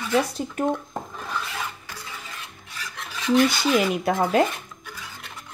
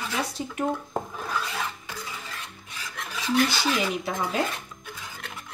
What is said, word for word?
Just একটু মিশিয়ে নিতে হবে।